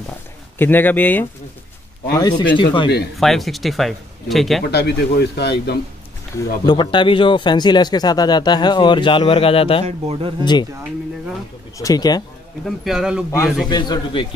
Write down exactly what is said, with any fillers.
कितने का भी है ये? Five sixty five. ठीक है। दुपट्टा भी देखो इसका एकदम, दुपट्टा भी जो फैंसी लेस के साथ आ जाता है और जाल वर्क आ जाता है। बॉर्डर है जी, जाल मिलेगा। ठीक है, एकदम प्यारा लुक दिया।